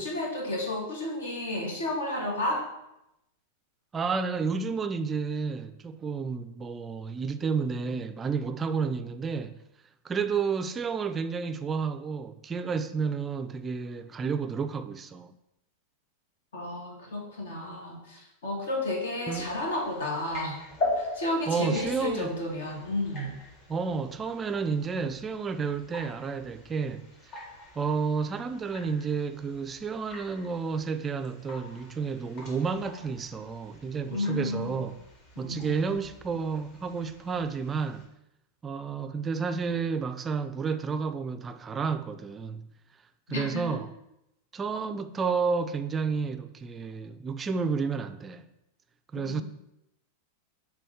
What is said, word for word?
요즘에 또 계속 꾸준히 수영을 하러 가? 아, 내가 요즘은 이제 조금 뭐 일 때문에 많이 못하고는 있는데, 그래도 수영을 굉장히 좋아하고 기회가 있으면은 되게 가려고 노력하고 있어. 아, 그렇구나. 어, 그럼 되게 그, 잘하나 보다. 수영이 어, 재미있을 수영, 정도면. 음. 어, 처음에는 이제 수영을 배울 때 알아야 될 게, 어, 사람들은 이제 그 수영하는 것에 대한 어떤 일종의 로- 로망 같은 게 있어. 굉장히 음. 물속에서 멋지게 헤엄 싶어 하고 싶어 하지만, 어, 근데 사실 막상 물에 들어가 보면 다 가라앉거든. 그래서 처음부터 굉장히 이렇게 욕심을 부리면 안 돼. 그래서 음.